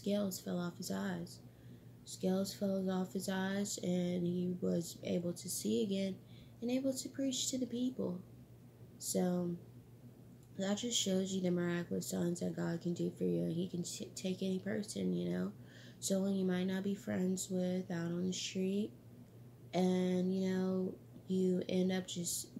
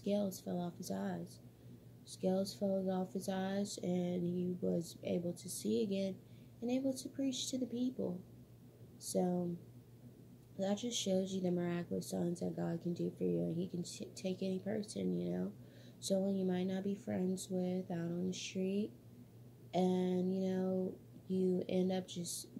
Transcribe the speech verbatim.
scales fell off his eyes. Scales fell off his eyes, and he was able to see again and able to preach to the people. So that just shows you the miraculous signs that God can do for you. He can t- take any person, you know, someone you might not be friends with out on the street, and, you know, you end up just